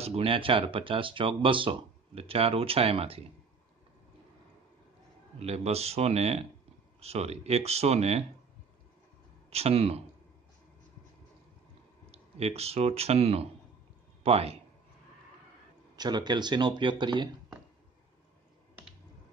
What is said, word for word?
गुण्या चार पचास चौक बसो એટલે ચાર ઓછા એમાંથી એટલે બસો ને સોરી એકસો ને છન્નું એકસો છન્નું પાઈ। ચલો કેલ્સીનો ઉપયોગ કરીએ।